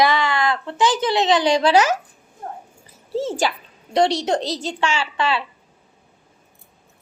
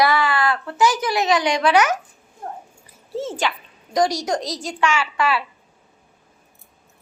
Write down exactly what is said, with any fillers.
তা কোথায় চলে গেল এবারে? কি যা দড়ি তো এই যে তার তার